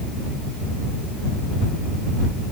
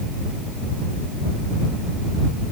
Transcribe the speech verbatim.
(no speech)